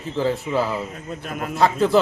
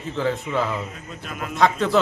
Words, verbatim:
কি করে সুরা হবে থাকতে তো